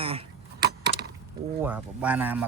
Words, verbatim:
Wah, apa nama